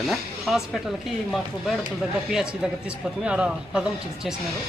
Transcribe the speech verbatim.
హాస్పిటల్కి మాకు బయట దగ్గర పిహెచ్సి దగ్గర తీసుకుపోతే ఆడ ప్రథమ చికిత్స చేసినారు.